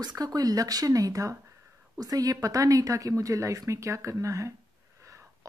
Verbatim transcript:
उसका कोई लक्ष्य नहीं था, उसे ये पता नहीं था कि मुझे लाइफ में क्या करना है।